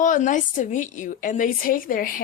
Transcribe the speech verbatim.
oh, nice to meet you, and they take their hand